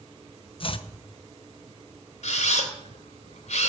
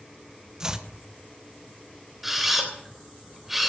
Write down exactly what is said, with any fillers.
(no speech)